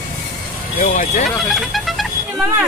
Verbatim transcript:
કેવું છે મામા?